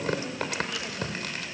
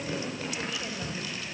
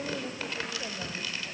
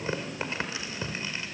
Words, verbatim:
(no speech)